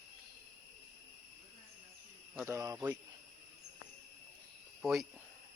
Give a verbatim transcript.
അതാ പോയി പോയി